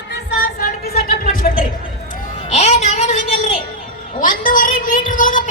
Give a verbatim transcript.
ಸಣ್ಣ piece cut ಮಾಡಿಸ್ಬಿಡ್ತೀರಿ. ಏ ನಾವೇನು ಹಂಗಲ್ರಿ, ಒಂದೂವರೆ ಮೀಟರ್